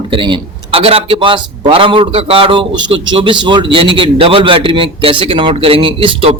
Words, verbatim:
करेंगे। अगर आपके पास बारह वोल्ट का कार्ड हो, उसको चौबीस वोल्ट यानी कि डबल बैटरी में कैसे कन्वर्ट करेंगे, इस टॉपिक